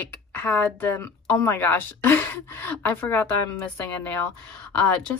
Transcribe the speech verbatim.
like had them, oh my gosh, I forgot that I'm missing a nail. Uh, just